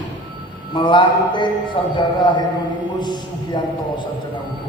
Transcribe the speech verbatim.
melantik Saudara Hieronymus Sugianto Sarjana Hukum.